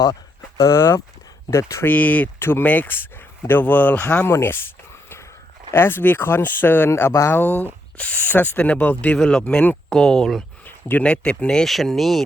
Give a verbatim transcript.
earth the tree to make the world harmonious. As we concern about sustainable development goal United Nations need